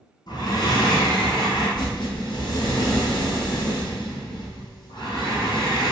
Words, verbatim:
(no speech)